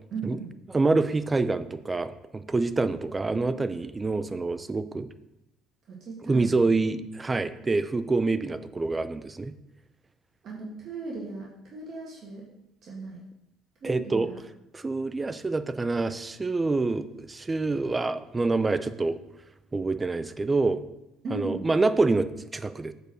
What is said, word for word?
アマルフィ海岸とか、ポジターノとか、あの辺りの、その、すごくポジタ海ーノ。沿い、はい、で、風光明媚なところがあるんですね。あの、プーリア、プーリア州じゃない。プえっと、ーリア。プーリア州だったかな、州、州は、の名前はちょっと覚えてないですけど、あの、うん。まあ、ナポリの近くで。